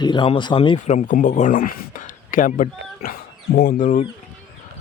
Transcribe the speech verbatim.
Ramasamy from Kumbakonam, camp at Mohandur